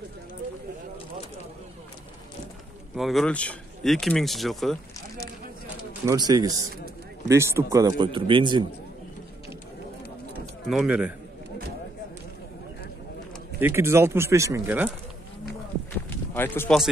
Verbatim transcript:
Мына көрөлчү. эки миңинчи жылкы ноль сегиз. беш ступка деп коюптур, бензин. Номери эки жүз алтымыш беш миң экен, а? Айтпашпасы